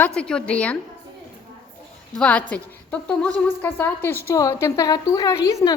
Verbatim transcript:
двадцять один, двадцять. Тобто можемо сказати, що температура різна